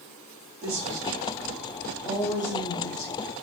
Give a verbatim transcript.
This was always in music.